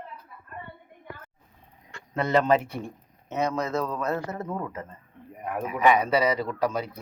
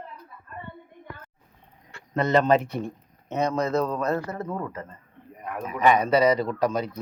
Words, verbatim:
നല്ല മരിച്ചിനി ഇത് എന്തായാലും നൂറ് കിട്ടാൻ എന്തായാലും ഒരു കുട്ട മരിച്ചിനി